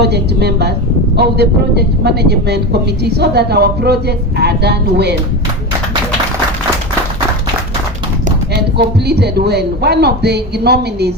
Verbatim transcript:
project members of the project management committee so that our projects are done well and completed well. One of the nominees